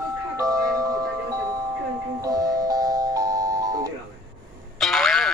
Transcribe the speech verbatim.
看着别人口罩流行，突然冲过来。